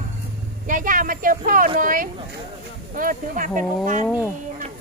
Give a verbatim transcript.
ย่าๆมาเจอพ่อหน่อยเออถือว่าเป็นโอกาสดี